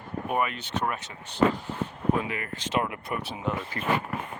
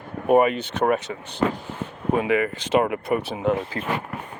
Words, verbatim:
or I use corrections when they start approaching the other people.